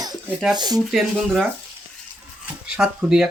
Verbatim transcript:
এটা two ten বন্ধুরা, সাত ফুটি